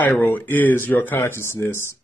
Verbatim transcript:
spiral is your consciousness